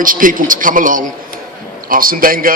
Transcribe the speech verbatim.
People to come along. Arsene Wenger